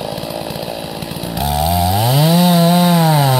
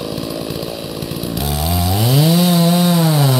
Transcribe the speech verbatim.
(no speech)